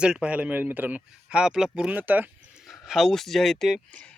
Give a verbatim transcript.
Result पाहायला मिळेल मित्रांनो. हा आपला पूर्णतः हा ऊस जे आहे ते